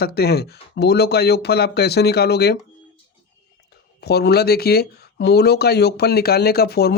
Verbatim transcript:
सकते हैं। मूलों का योगफल आप कैसे निकालोगे? फॉर्मूला देखिए, मूलों का योगफल निकालने का फॉर्मूला